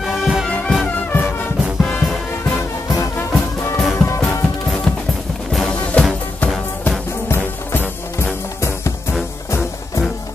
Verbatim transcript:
(no speech)